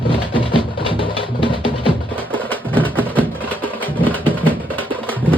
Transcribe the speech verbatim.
(no speech)